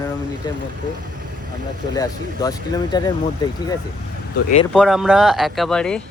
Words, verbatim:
পনেরো মিনিটের মধ্যে আমরা চলে আসি, দশ কিলোমিটারের মধ্যেই, ঠিক আছে। তো এরপর আমরা একেবারে